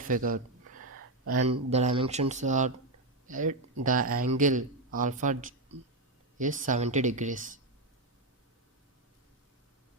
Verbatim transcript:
figure, and the dimensions are at the angle alpha is seventy degrees.